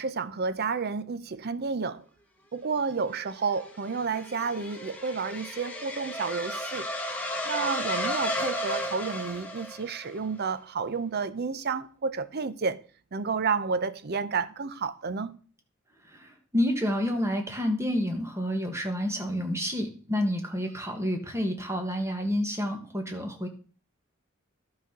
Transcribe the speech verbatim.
是想和家人一起看电影，不过有时候朋友来家里也会玩一些互动小游戏。那有没有配合投影仪一起使用的好用的音箱或者配件，能够让我的体验感更好的呢？你主要用来看电影和有时玩小游戏，那你可以考虑配一套蓝牙音箱或者回